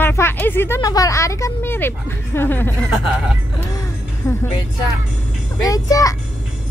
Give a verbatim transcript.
Novel Faiz itu novel Ari kan mirip. Beca. Beca.